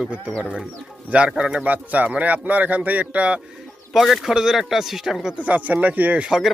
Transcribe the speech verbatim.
করতে পারবেন, যার কারণে বাচ্চা মানে আপনার এখান থেকে একটা পকেট খরচের একটা সিস্টেম করতে চাচ্ছেন নাকি শখের